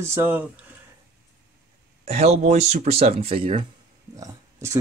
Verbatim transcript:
This is a Hellboy Super seven figure. Uh,